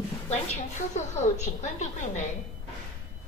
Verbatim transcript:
完成操作后，请关闭柜门。